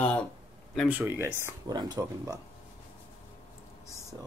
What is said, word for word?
Uh, let me show you guys what I'm talking about. So